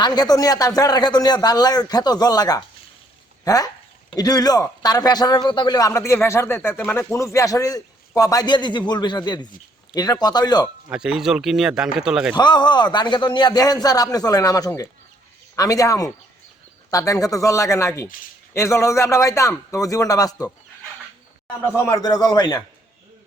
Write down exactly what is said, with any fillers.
ধান খেত নিয়ে তার জেড়ার খেত নিয়ে ধান লাগে খেত জল লাগা হ্যাঁ এটা হইলো তার ফ্যাশারের কথা বলে আমরা দিকে ফ্যাশার দেয় তাতে মানে কোনো ফ্যাশারি কবাই দিয়ে দিছি ফুল ফ্যাশার দিয়ে দিছি এটার কথা হইলো আচ্ছা এই জল কি নিয়ে ধান খেত লাগাই হ্যাঁ হ্যাঁ ধান খেত নিয়ে দেখেন স্যার আপনি চলেন আমার সঙ্গে আমি দেখামু তার ধান খেত জল লাগে নাকি এই জলটা যদি আমরা পাইতাম তো জীবনটা বাঁচত আমরা ছ মাস ধরে জল পাই না